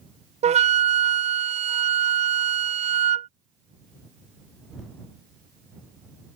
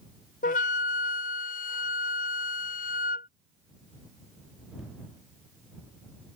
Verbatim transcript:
(no speech)